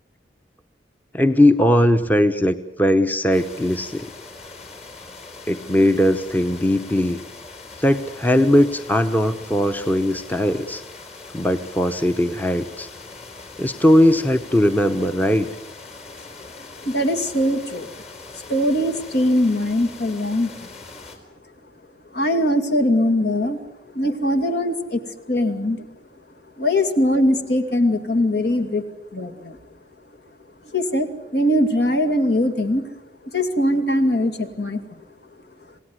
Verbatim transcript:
And we all felt like very sad listening. It made us think deeply that helmets are not for showing styles, but for saving heads. Stories help to remember, right? That is so true. Stories stay in mind for long. I also remember my father once explained why a small mistake can become very big problem. He said, when you drive and you think, just one time I will check my phone.